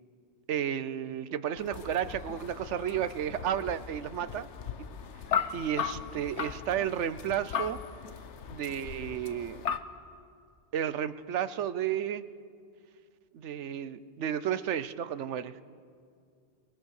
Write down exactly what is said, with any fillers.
el que parece una cucaracha con una cosa arriba que habla y los mata. Y este está el reemplazo de el reemplazo de de, de Doctor Strange, ¿no? Cuando muere.